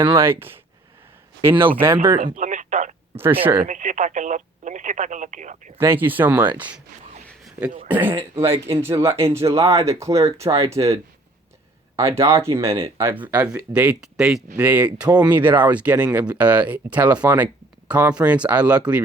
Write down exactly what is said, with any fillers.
And like in November. Okay, so let, let me start. For yeah, sure. Let me see if I can look. Let me see if I can look you up here. Thank you so much. It, like in July, in July, the clerk tried to. I document it. I've, I've. They, they, they told me that I was getting a, a telephonic conference. I luckily